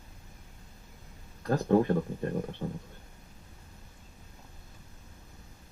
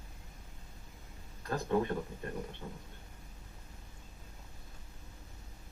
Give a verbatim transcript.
Das brauche ich ja doch nicht, der wird wahrscheinlich.